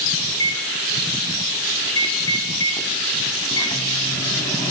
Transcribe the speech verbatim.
(no speech)